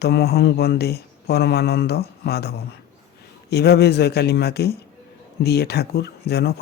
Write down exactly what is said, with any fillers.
তমহং বন্দে পরমানন্দ মাধবম। এভাবে জয়কালী মাকে দিয়ে ঠাকুর যেন